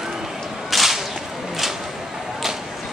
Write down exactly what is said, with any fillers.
(no speech)